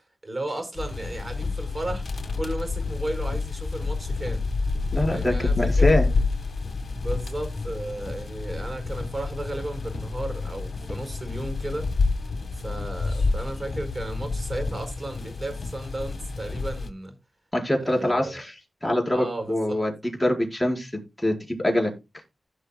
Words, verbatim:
اللي هو اصلا يعني قاعدين في الفرح كله ماسك موبايله وعايز يشوف الماتش كام. لا لا، ده يعني انا كانت فاكر مأساة. بالظبط. آه، يعني انا كان الفرح ده غالبا بالنهار او في نص اليوم كده. ف... فانا فاكر كان الماتش ساعتها اصلا بيتلعب في سان داونز تقريبا. ماتشات تلاتة اه العصر، تعال اه اضربك بالظبط. واديك ضربة شمس ت- تجيب أجلك.